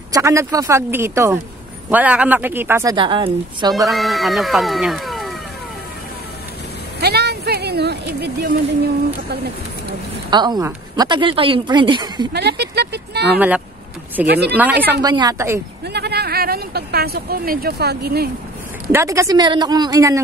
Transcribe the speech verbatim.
Tsaka nagpa-fog dito. Wala kang makikita sa daan. Sobrang ano fog niya. Kailangan pa rin, no? I-video mo din yung kapag nag-fog. Oo nga. Matagal pa yun, friend. Malapit-lapit na. Oh, malap. Sige, kasi mga isang buwan yata eh. Nung nakaraang araw, nung pagpasok ko, medyo foggy na eh. Dati kasi meron akong inanong